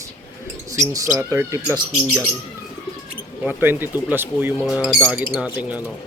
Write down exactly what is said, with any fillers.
since uh, thirty plus po yan. Mga twenty-two plus po yung mga dagit nating ano,